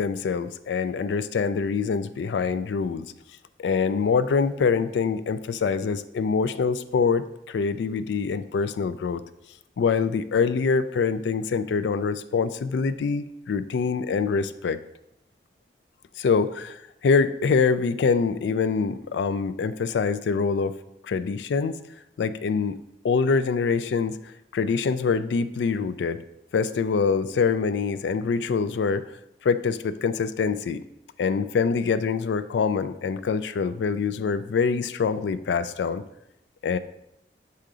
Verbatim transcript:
themselves and understand the reasons behind rules. And modern parenting emphasizes emotional support, creativity, and personal growth, while the earlier parenting centered on responsibility, routine, and respect. So here, here we can even um, emphasize the role of traditions. Like in older generations, traditions were deeply rooted. Festivals, ceremonies, and rituals were practiced with consistency, and family gatherings were common, and cultural values were very strongly passed down.